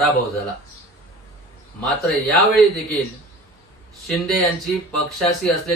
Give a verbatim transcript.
पराभव झाला. मात्र यावेळी देखील शिंदे यांची पक्षाशी असलेली